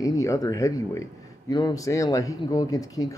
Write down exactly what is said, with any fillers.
any other heavyweight. You know what I'm saying? Like, he can go against King